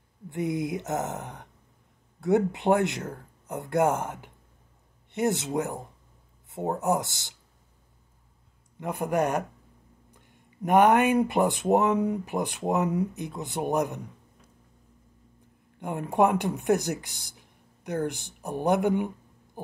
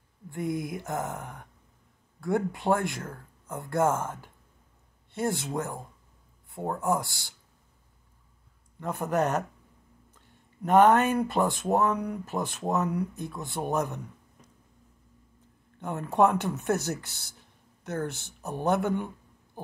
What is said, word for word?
the uh, good pleasure of God, His will for us. Enough of that. nine plus one plus one equals eleven. Now in quantum physics, there's eleven